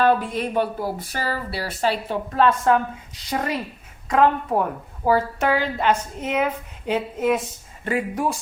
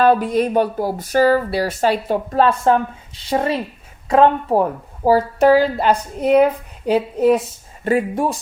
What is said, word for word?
now be able to observe their cytoplasm shrink, crumpled, or turned as if it is reduced